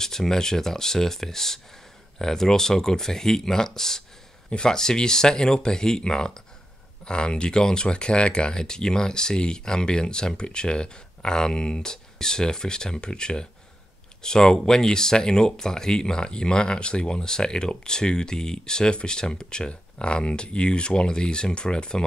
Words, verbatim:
to measure that surface. Uh, they're also good for heat mats. In fact, if you're setting up a heat mat and you go onto a care guide, you might see ambient temperature and surface temperature. So when you're setting up that heat mat, you might actually want to set it up to the surface temperature and use one of these infrared thermometers